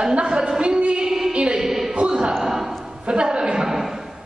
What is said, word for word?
النخلة مني إليك، خذها. فذهب بها.